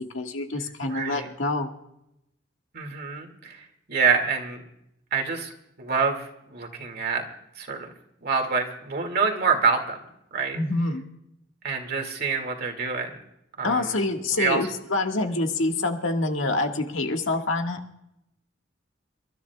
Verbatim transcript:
because you're just kinda let Right. go. Mhm. Yeah, and I just love looking at sort of wildlife, kno knowing more about them, right? Mhm. And just seeing what they're doing. Oh, so Um, you so we als it's a lot of times you see something, then you'll educate yourself on it?